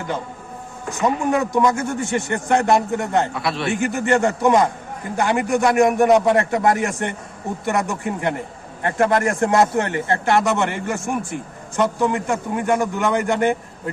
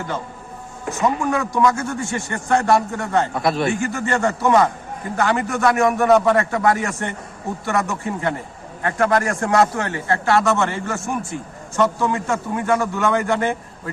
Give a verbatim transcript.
দাও সম্পূর্ণ তোমাকে যদি সে স্বেচ্ছায় দান করে দেয় লিখিত দিয়ে দেয় তোমার, কিন্তু আমি তো জানি অঞ্জনাপার একটা বাড়ি আছে উত্তরা দক্ষিণখানে, একটা বাড়ি আছে মাতুয়াইলে, একটা আদাবারে, এগুলো শুনছি সত্য মিথ্যা তুমি জানো, দুলাভাই জানে, ওই